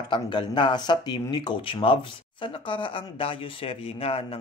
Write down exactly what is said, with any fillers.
tanggal na sa team ni Coach Mavs. Sa nakaraang dayo serye nga ng